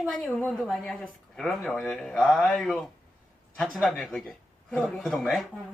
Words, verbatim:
많이 응원도 많이 하셨을 거예요. 그럼요. 예. 아이고 잔치나네 그게. 그, 그 동네. 어.